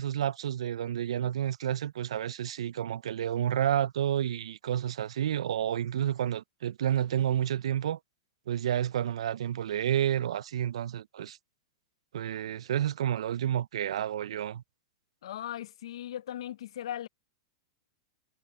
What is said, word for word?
esos lapsos de donde ya no tienes clase, pues a veces sí, como que leo un rato y cosas así, o incluso cuando de plano tengo mucho tiempo, pues ya es cuando me da tiempo leer o así, entonces pues, pues eso es como lo último que hago yo. Ay, sí, yo también quisiera